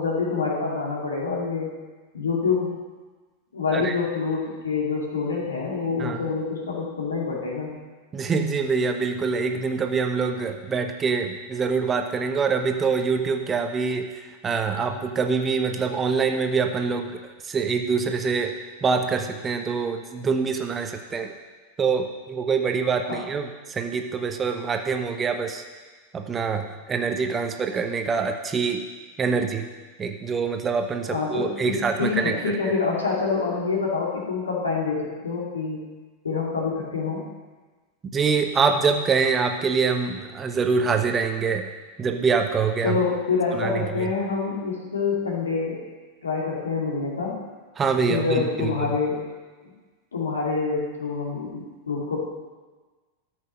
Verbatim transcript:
जल्दी तुम्हारे पास आना पड़ेगा और ये यूट्यूब वाले अरे जो फ्लूट के जो स्टूडेंट हैं वो हाँ। मतलब उन्हें कुछ ना कुछ सुनना ही पड़ेगा। जी जी भैया, बिल्कुल एक दिन कभी हम लोग बैठ के ज़रूर बात करेंगे। और अभी तो यूट्यूब क्या, अभी अ, आप कभी भी मतलब ऑनलाइन में भी अपन लोग से एक दूसरे से बात कर सकते हैं, तो धुन भी सुना सकते हैं। तो वो कोई बड़ी बात नहीं है। हाँ संगीत तो बस और माध्यम हो गया, बस अपना एनर्जी ट्रांसफ़र करने का, अच्छी एनर्जी एक जो मतलब अपन हाँ, सबको तो एक साथ में ठीक है, कनेक्ट ठीक है करते हैं। फिर। अच्छा चलो अब ये बताओ कि तुम कब टाइम दे सकते हो कि फिर हम कब इकट्ठे हों? जी, आप जब कहें आपके लिए हम ज़रूर हाजिर रहेंगे, जब भी आप कहोगे हम चलो फिर ऐसा सुनाने के करते लिए। हैं, हम इस संडे ट्राई करते हैं मिलने का। हाँ भैया, फिर बिल, बिल्कुल। तुम्हारे तुम्हारे थ्रू हम फ्लूट को